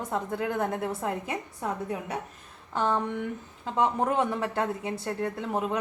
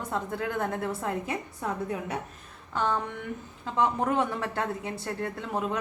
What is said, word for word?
സർജറിയുടെ തന്നെ ദിവസമായിരിക്കാൻ സാധ്യതയുണ്ട്. അപ്പോൾ മുറിവൊന്നും പറ്റാതിരിക്കാൻ, ശരീരത്തിൽ മുറിവുകൾ